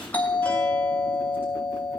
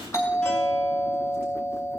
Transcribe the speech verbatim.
(no speech)